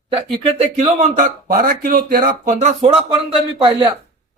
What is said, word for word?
त्या इकडे ते किलो म्हणतात, बारा किलो तेरा पंधरा सोळा पर्यंत मी पाहिल्या.